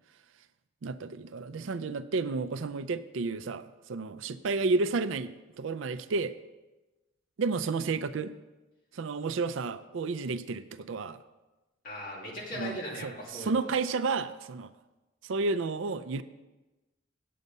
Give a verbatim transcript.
なった時とかでさんじゅうになってもうお子さんもいてっていうさ、その失敗が許されないところまで来て、でもその性格、その面白さを維持できてるってことは、ああめちゃくちゃ大事だね。やっぱその会社はそのそういうのをゆ